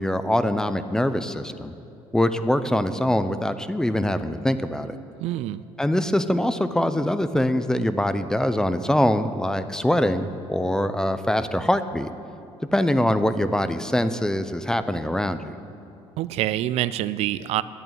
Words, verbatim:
your autonomic nervous system, which works on its own without you even having to think about it. Hmm. And this system also causes other things that your body does on its own, like sweating or a faster heartbeat, depending on what your body senses is happening around you. Okay, you mentioned the